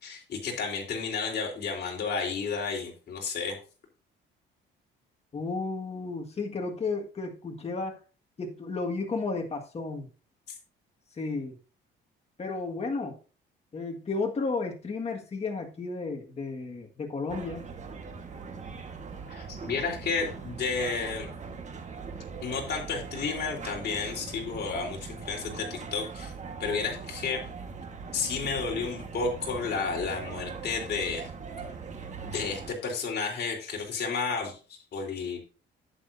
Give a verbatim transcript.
Y que también terminaron lla- llamando a Ida y no sé. Uh, sí, creo que, que escuché, va- que tu- lo vi como de pasón. Sí, pero bueno, eh, ¿qué otro streamer sigues aquí de, de, de Colombia? Vieras que de no tanto streamer, también sigo a muchos influencers de TikTok, pero vieras que sí me dolió un poco la, la muerte de, de este personaje, creo que se llama Oli.